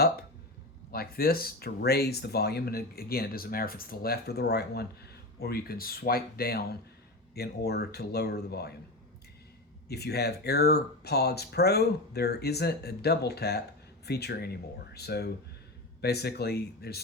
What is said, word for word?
up like this to raise the volume. And again, it doesn't matter if it's the left or the right one, or you can swipe down in order to lower the volume. If you have AirPods Pro, there isn't a double tap feature anymore. So basically, there's